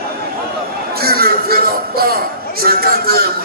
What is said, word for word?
qui ne verra pas ses quatrièmes